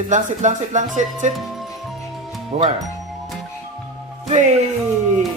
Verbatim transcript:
Sit lang, sit lang, sit lang, sit, sit. Boomer. Three.